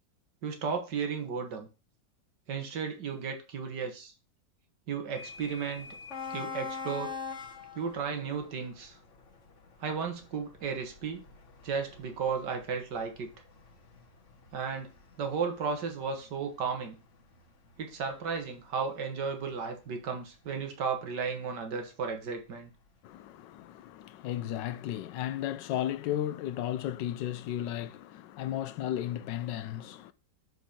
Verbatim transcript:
You stop fearing boredom. Instead, you get curious. You experiment, you explore, you try new things. I once cooked a recipe just because I felt like it, and the whole process was so calming. It's surprising how enjoyable life becomes when you stop relying on others for excitement. Exactly, and that solitude it also teaches you like emotional independence.